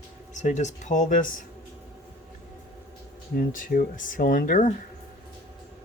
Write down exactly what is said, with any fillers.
So you just pull this into a cylinder.